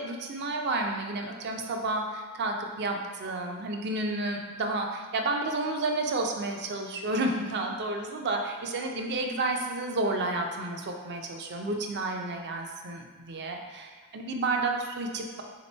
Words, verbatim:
Rutinler var mı? Yine atıyorum sabah kalkıp yaptığın, hani, gününü daha Ya, ben biraz onun üzerine çalışmaya çalışıyorum daha doğrusu da. İşte, ne bileyim, bir egzersizi zorla hayatıma sokmaya çalışıyorum rutin hâline gelsin diye. Hani, bir bardak su içip